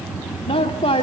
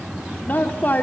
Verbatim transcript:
Not five.